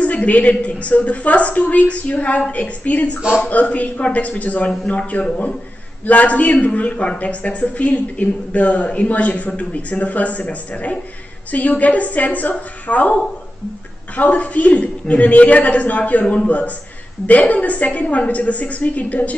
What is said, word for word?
is the graded thing. So the first two weeks you have experience of a field context which is on not your own, largely in rural context. That's the field in the immersion for two weeks in the first semester, right? So you get a sense of how how the field mm. in an area that is not your own works. Then in the second one, which is the six week internship,